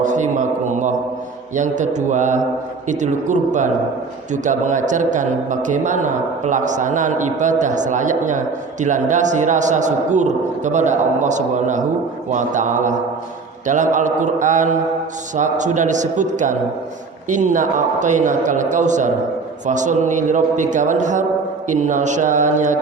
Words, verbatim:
rahimakumullah. Yang kedua, Idul Kurban juga mengajarkan bagaimana pelaksanaan ibadah selayaknya dilandasi rasa syukur kepada Allah Subhanahu wa taala. Dalam Al-Qur'an sudah disebutkan, inna a'tainakal kautsar fasalli lirabbika wanhar inna syani'aka